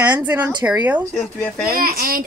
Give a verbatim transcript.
Fans in Ontario? Do you have to be a fan? Yeah, and